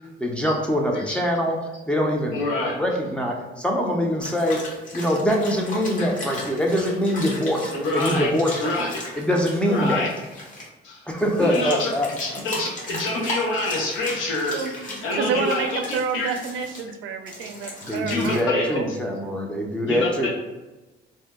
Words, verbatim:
They jump to another channel. They don't even right. recognize. Some of them even say, you know, that doesn't mean that right here. That doesn't mean divorce. Right. They mean divorce. Right. It doesn't mean right. that. You know, to jump me around the scripture. Because they want to make up their own definitions for everything. That's they do that too, Tamara. They do that too.